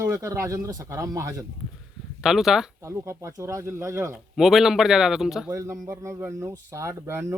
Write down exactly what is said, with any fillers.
होळकर राजेंद्र सखाराम महाजन, तालुका तालुका पाचोरा, जिल्हा Jalgaon. Mobile number द्या दादा तुमचा. मोबाईल नंबर नव्याण्णव साठ ब्याण्णव